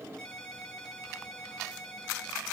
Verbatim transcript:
(no speech)